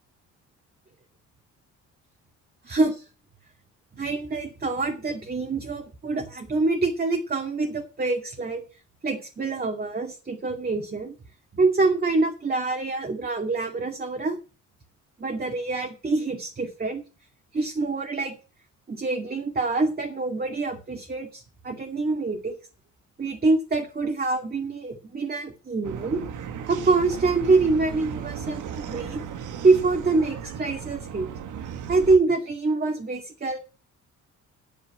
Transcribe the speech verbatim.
And I thought the dream job would automatically come with the perks like flexible hours, recognition, and some kind of glaria, gra- glamorous aura. But the reality hits different. It's more like juggling tasks that nobody appreciates, attending meetings, meetings that could have been been an email, or constantly reminding yourself to breathe before the next crisis hits. I think the dream was basic